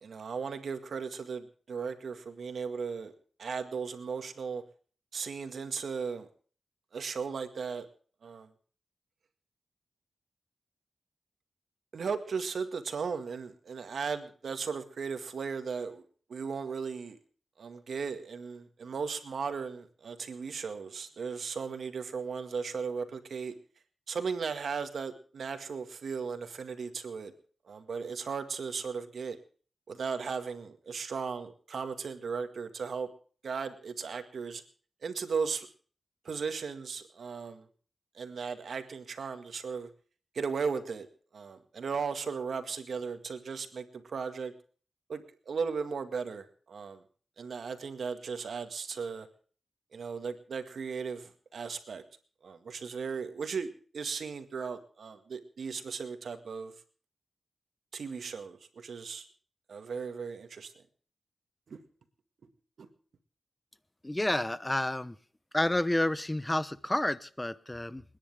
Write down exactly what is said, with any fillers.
You know, I want to give credit to the director for being able to add those emotional scenes into a show like that, um, and help just set the tone and, and add that sort of creative flair that we won't really um, get in, in most modern uh, T V shows. There's so many different ones that try to replicate something that has that natural feel and affinity to it, um, but it's hard to sort of get without having a strong, competent director to help guide its actors into those positions, um, and that acting charm to sort of get away with it. Um, and it all sort of wraps together to just make the project look a little bit more better. Um, and that I think that just adds to you know that that creative aspect, um, which is very which i- is seen throughout um, th- these specific type of T V shows, which is uh, very very interesting. Yeah, um, I don't know if you've ever seen House of Cards, but um,